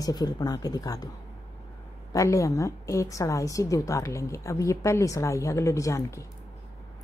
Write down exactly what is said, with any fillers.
से फिल बना के दिखा दूँ। पहले हम एक सिलाई सीधी उतार लेंगे। अब ये पहली सिलाई है अगले डिजाइन की।